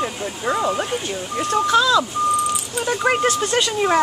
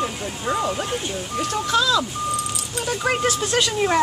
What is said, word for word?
You're a good girl. Look at you. You're so calm. What a great disposition you have.